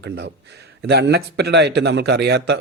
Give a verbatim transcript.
ഉണ്ടാവും. ഇത് അൺഎക്സ്പെക്റ്റഡ് ആയിട്ട് നമ്മൾക്ക് അറിയാത്ത